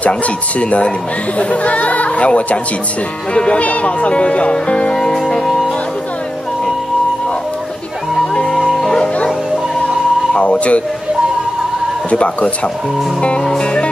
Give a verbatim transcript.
讲几次呢？你们要我讲几次？那就不要讲话，唱歌就好。嗯，好。好，我就我就把歌唱完。